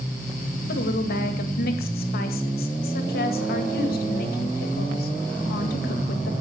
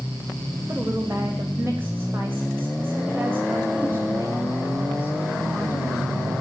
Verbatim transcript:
A little bag of mixed spices, such as are used in making noodles or hot pot.